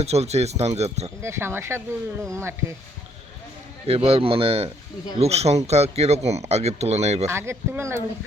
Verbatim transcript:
চলছে স্নান যাত্রা শ্যামাসাদুর মাঠে। এবার মানে লোক সংখ্যা কিরকম আগের তুলনায়? এবার আগের তুলনায়